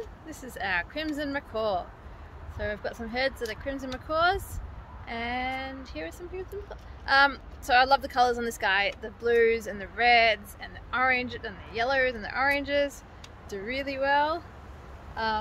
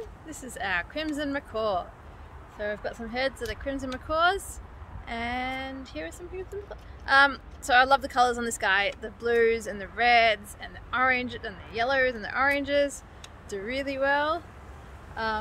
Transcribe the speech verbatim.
This is our crimson macaw. So we've got some heads of the crimson macaws, and here are some crimson macaws. Um, so I love the colours on this guy, the blues and the reds and the orange and the yellows and the oranges do really well. Um,